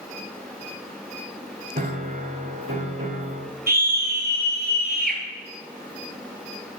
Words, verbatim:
(no speech)